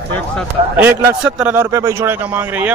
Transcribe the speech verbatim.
एक लाख सत्तर हजार रुपए भाई जोड़े का मांग रही है।